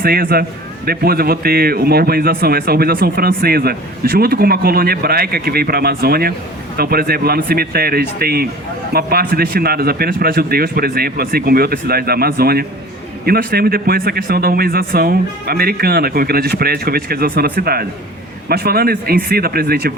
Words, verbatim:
francesa. Depois eu vou ter uma urbanização, essa urbanização francesa, junto com uma colônia hebraica que vem para a Amazônia. Então, por exemplo, lá no cemitério a gente tem uma parte destinada apenas para judeus, por exemplo, assim como em outras cidades da Amazônia. E nós temos depois essa questão da urbanização americana, com grandes prédios, com a verticalização da cidade. Mas falando em si da Presidente